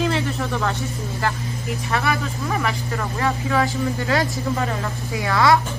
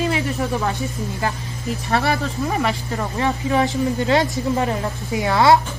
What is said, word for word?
해 주셔도 맛있습니다. 이 자가도 정말 맛있더라고요. 필요하신 분들은 지금 바로 연락 주세요.